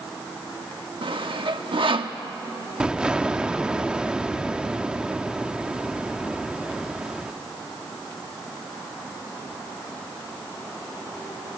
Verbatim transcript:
(no speech)